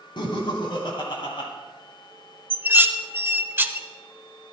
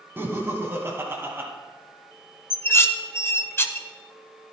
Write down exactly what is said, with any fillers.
(no speech)